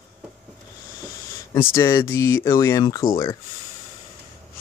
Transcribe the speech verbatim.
instead of the O E M cooler.